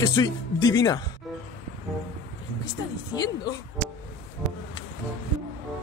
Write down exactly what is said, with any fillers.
Que soy divina. ¿Qué está diciendo?